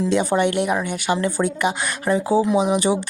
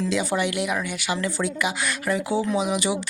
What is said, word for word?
দিয়া পড়াইলে, কারণ সামনে পরীক্ষা আর আমি খুব মনোযোগ